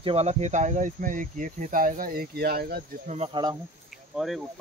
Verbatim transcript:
नीचे वाला खेत आएगा, इसमें एक ये खेत आएगा, एक ये आएगा जिसमें मैं खड़ा हूँ, और एक ऊपर